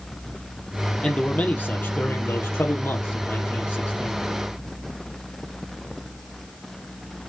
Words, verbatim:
And there were many such during those troubled months of nineteen sixteen.